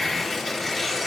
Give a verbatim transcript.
(no speech)